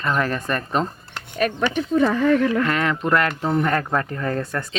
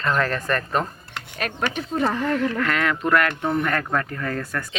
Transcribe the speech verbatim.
হয়ে গেছে একদম এক বাটি পুরা হয়ে গেল। হ্যাঁ পুরা একদম এক বাটি হয়ে গেছে আজকে।